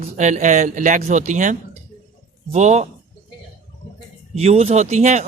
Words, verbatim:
legs होती हैं वो यूज़ होती हैं